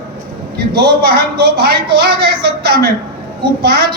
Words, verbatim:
कि दो बहन दो भाई तो आ गए सत्ता में, वो पांच